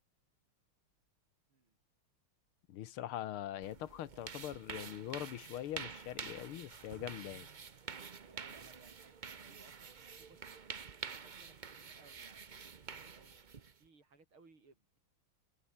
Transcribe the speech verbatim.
دي الصراحة هي طبخة تعتبر يعني غربي شوية، مش شرقي قوي، بس هي جامدة يعني. لا لا يعني بصي بصي في حاجات منها كتير قوي يعني، في حاجات قوي.